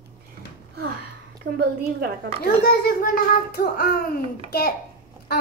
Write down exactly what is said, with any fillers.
I can't believe that I got You guys are gonna have to um get